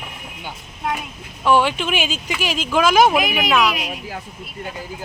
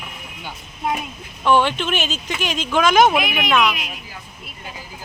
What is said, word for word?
ও একটু করে এদিক থেকে এদিক ঘোরালো, বলেছিল না।